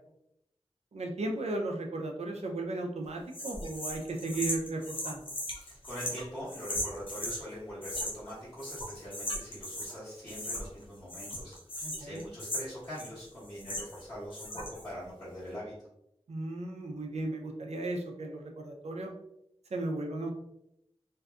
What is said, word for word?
¿Con el tiempo los recordatorios se vuelven automáticos o hay que seguir reforzando? Con el tiempo, los recordatorios suelen volverse automáticos, especialmente si los usas siempre en los mismos momentos. Si hay mucho estrés o cambios, conviene reforzarlos un poco para no perder el hábito. Mm, muy bien, me gustaría eso, que los recordatorios se me vuelvan automáticos.